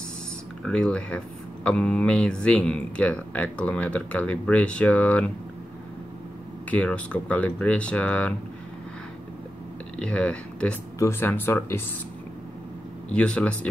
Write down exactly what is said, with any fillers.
really have amazing yeah, accelerometer calibration, gyroscope calibration. Yeah, this two sensor is useless